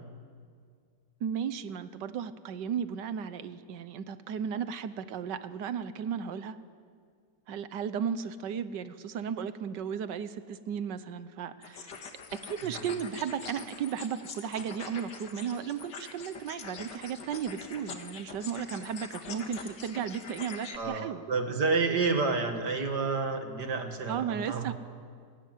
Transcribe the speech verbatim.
ماشي، ما أنت برضه هتقيّمني بناءً على إيه؟ يعني أنت هتقيّم إن أنا باحبك أو لأ بناءً على كلمة أنا هاقولها؟ هل هل ده مُنصِف طيب؟ يعني خصوصًا إن أنا باقول لك متجوّزة بقى لي ست سنين مثلًا، ف أ أكيد مش كلمة باحبك، أنا أكيد باحبك وكل حاجة دي أمر مفروغ منها وإلا ما كنتش كمّلت معاك، بعدين في حاجات تانية بتقول، يعني أنا مش لازم أقول لك أنا باحبك، بس ممكن تر ترجع البيت تلاقيني عاملة لك أكل آه، حلو. طب زي إيه بقى يعني؟ أيوه، ادّينا أمثلة آه، بقى، ما أنا لسه فاهمة؟